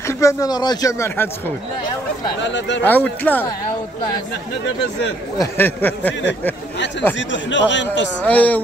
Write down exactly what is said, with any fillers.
كلبان انا راه جا مع الحادث خويا. لا عاود طلع. لا لا دابا عاود طلع. عاود طلع. حنا دابا زاد. فهمتيني. عاد تنزيدو حنا وغينقص.